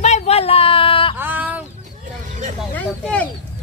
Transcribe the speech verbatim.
Bye, wala. Um, nineteen.